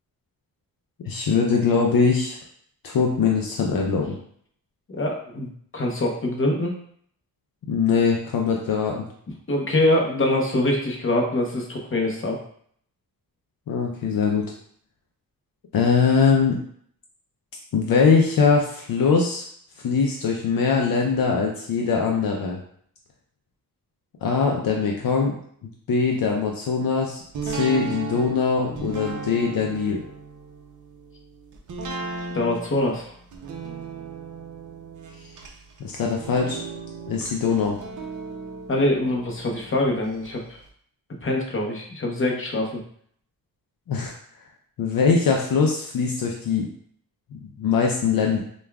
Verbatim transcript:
Ich würde, glaube ich, Turkmenistan einloggen. Ja, kannst du auch begründen. Nee, komplett geraten. Okay, ja, dann hast du richtig geraten, das ist Turkmenistan. Okay, sehr gut. Ähm, welcher Fluss fließt durch mehr Länder als jeder andere? A. Der Mekong, B. Der Amazonas, C. die Donau oder D. der Nil? Der Amazonas. Das ist leider falsch. Ist die Donau. Ah, nee, was war die Frage denn? Ich habe gepennt, glaube ich. Ich habe sehr geschlafen. Welcher Fluss fließt durch die meisten Länder?